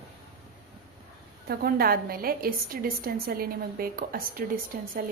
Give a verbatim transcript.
ತಗೊಂಡಾದ್ಮೇಲೆ ಎಷ್ಟು ಡಿಸ್ಟೆನ್ಸಲ್ಲಿ ನಿಮಗೆ ಬೇಕೋ ಅಷ್ಟು ಡಿಸ್ಟೆನ್ಸಲ್ಲಿ